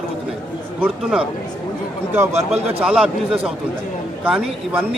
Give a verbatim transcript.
జరుగుతున్నాయి, కొడుతున్నారు, ఇంకా వర్బల్గా చాలా అబ్యూజెస్ అవుతుంటాయి. కానీ ఇవన్నీ